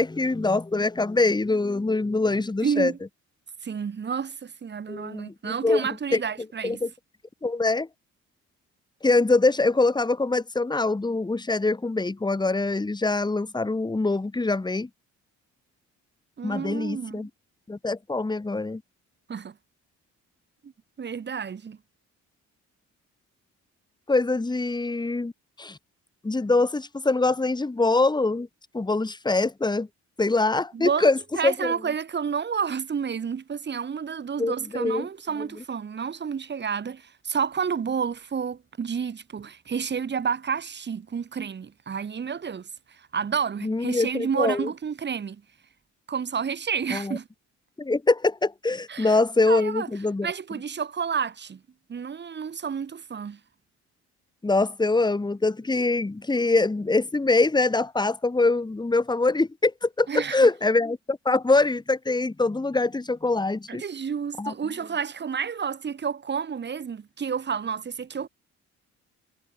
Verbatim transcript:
que, nossa, eu acabei no, no, no lanche do Sim. cheddar. Sim, nossa senhora, não aguento. Não tenho maturidade pra isso. Né? Que antes eu, deixava, eu colocava como adicional do o cheddar com bacon. Agora eles já lançaram o novo que já vem. Uma hum. delícia. Dá até fome agora. Verdade. Coisa de, de doce, tipo, você não gosta nem de bolo. Tipo, bolo de festa. Sei lá. Bolo de festa é uma coisa que eu não gosto mesmo. Tipo assim, é uma dos doces que eu não sou muito fã, não sou muito chegada. Só quando o bolo for de, tipo, recheio de abacaxi com creme. Aí, meu Deus. Adoro. Hum, recheio de morango bom. com creme. Como só o recheio. É. Nossa, eu Ai, amo. Eu... Mas, tipo, de chocolate. Não, não sou muito fã. Nossa, eu amo. Tanto que, que esse mês, né, da Páscoa foi o meu favorito. É a minha época favorita, que em todo lugar tem chocolate. Justo. O chocolate que eu mais gosto e que eu como mesmo, que eu falo, nossa, esse aqui eu